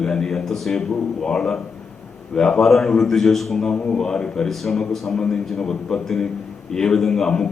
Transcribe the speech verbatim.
కానీ ఎంతసేపు వాళ్ళ వ్యాపారాన్ని వృద్ధి చేసుకుందాము, వారి పరిశ్రమకు సంబంధించిన ఉత్పత్తిని ఏ విధంగా అమ్ము